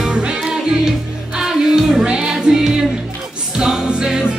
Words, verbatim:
Ready? Are you ready? Songs is